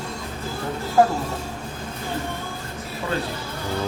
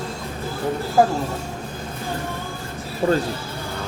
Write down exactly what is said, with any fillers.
파도 오는 거. 떨어지지.